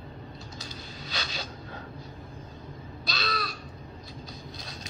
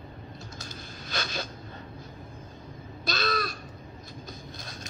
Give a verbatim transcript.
(no speech)